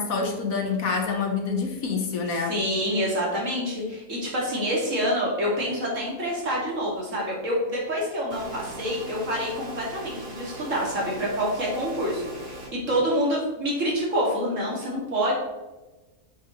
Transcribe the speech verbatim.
só estudando em casa é uma vida difícil, né? Sim, exatamente. E tipo assim, esse ano eu penso até em prestar de novo, sabe? Eu, depois que eu não passei, eu parei completamente de estudar, sabe? Pra qualquer concurso. E todo mundo me criticou, falou, não, você não pode.